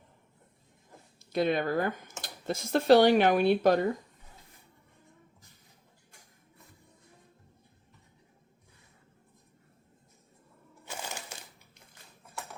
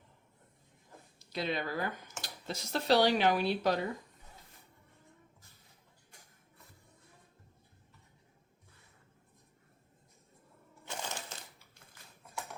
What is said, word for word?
Get it everywhere. This is the filling. Now we need butter.